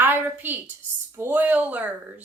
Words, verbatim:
I repeat, spoilers.